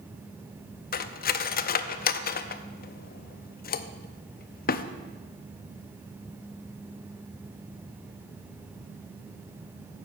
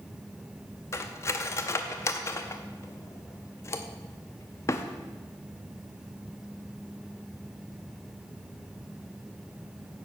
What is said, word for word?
(no speech)